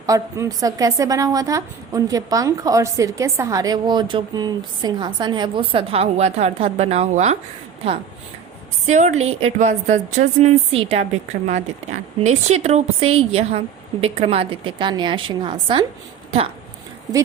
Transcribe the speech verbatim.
और सब कैसे बना हुआ था, उनके पंख और सिर के सहारे वो जो सिंहासन है वो सधा हुआ था, अर्थात बना हुआ था। Surely it was the judgment seat of Vikramaditya, निश्चित रूप से यह विक्रमादित्य का नया सिंहासन था।